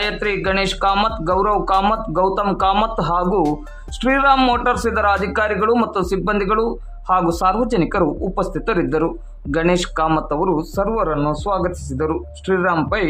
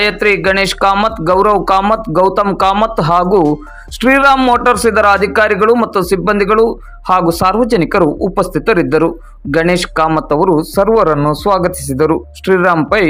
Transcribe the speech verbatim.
ಗಾಯತ್ರಿ, ಗಣೇಶ್ ಕಾಮತ್, ಗೌರವ್ ಕಾಮತ್, ಗೌತಮ್ ಕಾಮತ್ ಹಾಗೂ ಶ್ರೀರಾಮ್ ಮೋಟಾರ್ಸ್ ಇದರ ಅಧಿಕಾರಿಗಳು ಮತ್ತು ಸಿಬ್ಬಂದಿಗಳು ಹಾಗೂ ಸಾರ್ವಜನಿಕರು ಉಪಸ್ಥಿತರಿದ್ದರು. ಗಣೇಶ್ ಕಾಮತ್ ಅವರು ಸರ್ವರನ್ನು ಸ್ವಾಗತಿಸಿದರು. ಶ್ರೀರಾಮ್ ಪೈ